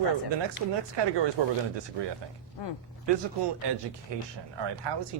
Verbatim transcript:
Where, the next the next category is where we're going to disagree, I think. Mm. Physical education. All right, how is he